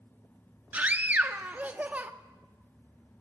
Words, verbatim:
(no speech)